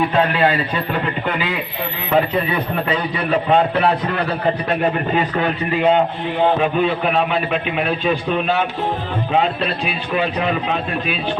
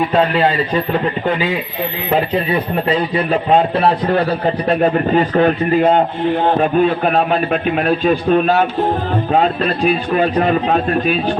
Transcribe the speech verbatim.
ఆయన చేతులు పెట్టుకొని పరిచయం చేస్తున్న దైవజనుల ప్రార్థన ఆశీర్వాదం ఖచ్చితంగా మీరు తీసుకోవాల్సిందిగా ప్రభు యొక్క నామాన్ని బట్టి మనవి చేస్తూ ఉన్నాం. ప్రార్థన చేయించుకోవాల్సిన వాళ్ళు ప్రార్థన చేయించుకో